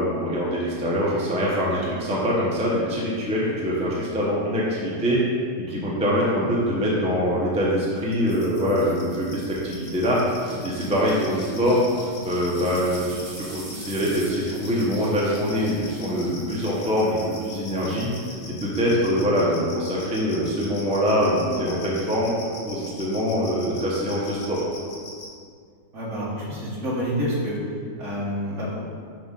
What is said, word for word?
regarder l'extérieur, j'en sais rien, faire des trucs sympas comme ça, des petits rituels que tu vas faire juste avant une activité et qui vont te permettre un peu de te mettre dans l'état d'esprit, heu, voilà, je je fais cette activité-là et c'est pareil pour le sport, heu, bah, ce que je conseillerais, c'est d'essayer de trouver le moment de la journée où tu sens le le plus en forme, le plus d'énergie et peut-être, heu, voilà, heu, consacrer, heu, ce moment-là où tu es en pleine forme pour justement, heu, ta séance de sport. Ouais, bah, alors franchement, c'est une super bonne idée parce que, hem, bah,